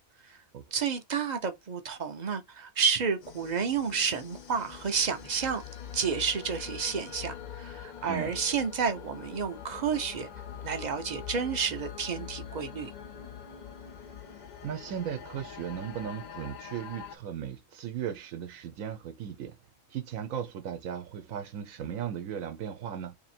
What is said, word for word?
最大的不同呢，是古人用神话和想象解释这些现象，而嗯，现在我们用科学来了解真实的天体规律。那现代科学能不能准确预测每次月食的时间和地点，提前告诉大家会发生什么样的月亮变化呢？